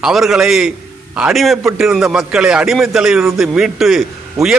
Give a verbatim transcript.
அவர்களை அடிமைப்பட்டிருந்த மக்களை அடிமைத்தலையிலிருந்து மீட்டு உயர்